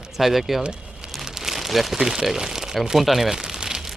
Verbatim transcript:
সাইজে কী হবে একশো তিরিশ টাকা। এখন কোনটা নেবেন?